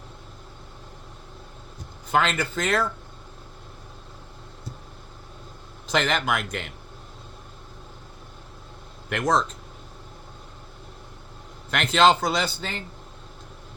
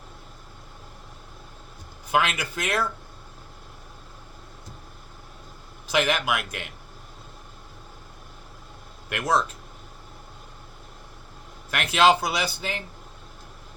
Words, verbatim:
Find a fear? Play that mind game. They work. Thank you all for listening.